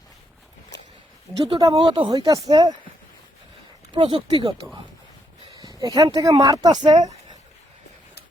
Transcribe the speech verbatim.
যুদ্ধটা মূলত হইতাছে প্রযুক্তিগত। এখান থেকে মারতাছে